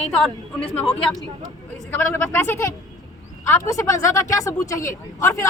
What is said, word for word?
नहीं था और उन्नीस में हो गया, इसका मतलब मेरे पास पैसे थे। आपको इससे ज्यादा क्या सबूत चाहिए? और फिर